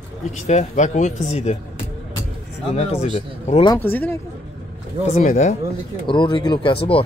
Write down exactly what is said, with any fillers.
Ikkita bakovoy qiziydi. Sizdan qiziydi. Rol ham qiziydi aka? Qizimaydi, ha? Rol regulovkasi bor.